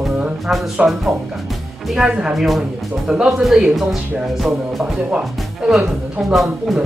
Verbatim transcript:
呢，它是酸痛感，一开始还没有很严重，等到真的严重起来的时候呢，我发现哇，那个可能痛到不能